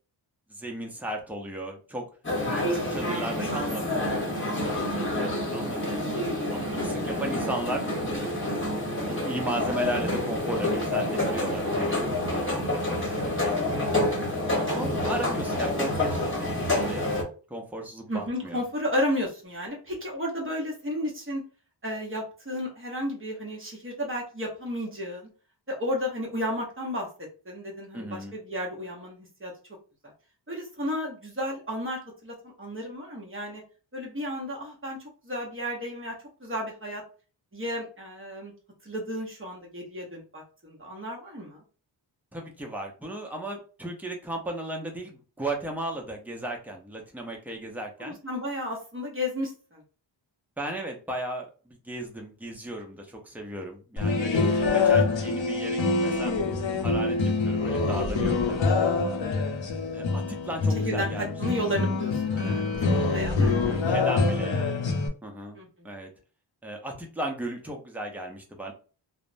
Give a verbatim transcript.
Zemin sert oluyor. Çok çadırlarda kalmak. Yapan insanlar iyi malzemelerle de konforla yükseltebiliyorlar. Aramıyorsun yani konfor. Konforsuzluk Hı hı. batmıyor. Konforu aramıyorsun yani. Peki orada böyle senin için, eee, yaptığın herhangi bir, hani, şehirde belki yapamayacağın ve orada, hani, uyanmaktan bahsettin. Dedin, Hı hani, hı. başka bir yerde uyanmanın hissiyatı çok güzel. Böyle sana güzel anlar hatırlatan anların var mı? Yani, böyle bir anda, "Ah, ben çok güzel bir yerdeyim." veya "Çok güzel bir hayat." diye, emm, hatırladığın şu anda geriye dönüp baktığında anlar var mı? Tabii ki var. Bunu ama Türkiye'deki kamp anılarında değil, Guatemala'da gezerken, Latin Amerika'yı O, gezerken sen bayağı aslında gezmişsin. ben evet, bayağı bir gezdim, geziyorum da çok seviyorum. Yani, böyle, birkaç ay yeni bir yere gitmesem hararet yapıyorum, böyle dağları Eee, Atitlan çok güzel Şehirden kaçmanın gelmişti. yollarını buluyorsun. Bayağı. Ülkeden bile. Hı hı. Hı hı. Evet. Eee, Atitlan Gölü çok güzel gelmişti ban